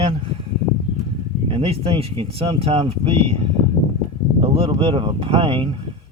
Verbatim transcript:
And these things can sometimes be a little bit of a pain.